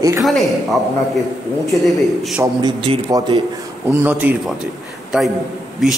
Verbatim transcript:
এখানে আপনাকে পৌঁছে দেবে সমৃদ্ধির পথে, উন্নতির পথে। তাই